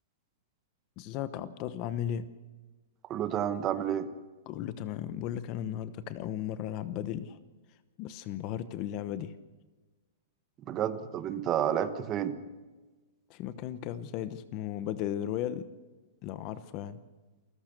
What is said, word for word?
ازيك يا عبد الله عامل ايه؟ كله تمام، انت عامل ايه؟ كله تمام. بقول لك انا النهارده كان اول مره العب بدل، بس انبهرت باللعبه دي. بجد؟ طب انت لعبت فين؟ في مكان كده في زايد اسمه بدل رويال، لو عارفه يعني.